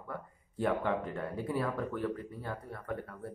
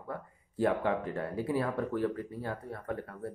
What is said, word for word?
होगा कि आपका अपडेट आया, लेकिन यहाँ पर कोई अपडेट नहीं आता, यहाँ पर लिखा हुआ है